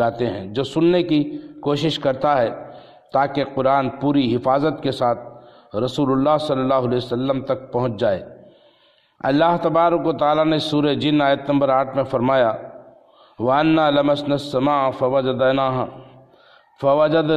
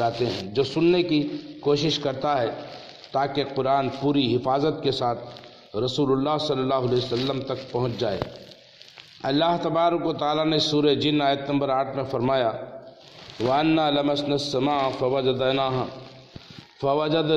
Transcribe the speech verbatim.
जाते हैं। जो सुनने की कोशिश करता है ताकि कुरान पूरी हिफाजत के साथ रसूलुल्लाह सल्लल्लाहु अलैहि वसल्लम तक पहुँच जाए। अल्लाह तबारक व तआला ने सूरह जिन आयत नंबर आठ में फरमाया, वअन्ना लमसना अस्समाअ फवजदनाहा फवजद